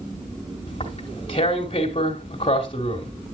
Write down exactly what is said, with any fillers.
Tearing paper across the room.